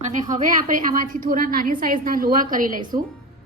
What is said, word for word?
અને હવે આપણે આમાંથી થોડા નાની સાઈઝના લોવા કરી લઈશું.